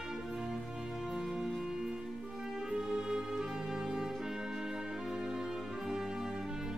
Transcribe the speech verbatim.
(no speech)